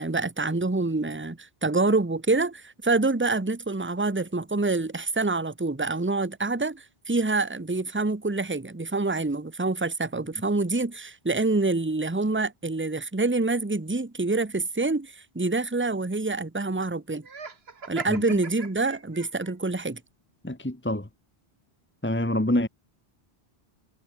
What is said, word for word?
بقت عندهم آه، تجارب وكده. فدول بقى بندخل مع بعض في مقام الإحسان على طول بقى، ونقعد قاعدة فيها بيفهموا كل حاجة، بيفهموا علم وبيفهموا فلسفة وبيفهموا دين. لأن اللي هم اللي داخلالي المسجد دي كبيرة في السن، دي داخلة وهي قلبها مع ربنا. القلب النضيف ده بيستقبل كل حاجة. اكيد طبعا. تمام، ربنا